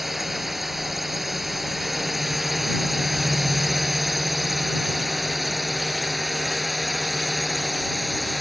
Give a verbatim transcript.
(no speech)